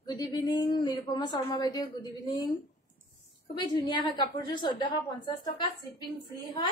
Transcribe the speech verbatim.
Good evening Nirupama Sharma বাইদেউ, good evening. খুবই ধুনীয়া হয় কাপোৰযোৰ চৈধ্যশ পঞ্চাশ টকা, শিপিং ফ্ৰী হয়।